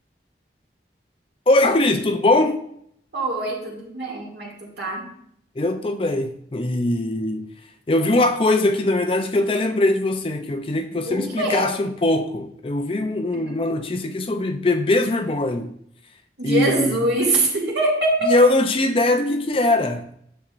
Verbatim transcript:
Oi, Cris, tudo bom? Oi, tudo bem? Como é que tu tá? Eu tô bem. E eu vi uma coisa aqui, na verdade, que eu até lembrei de você, que eu queria que você me O quê? explicasse um pouco. Eu vi um- um- uma notícia aqui sobre bebês reborn e, Jesus! e eu não tinha ideia do que que era.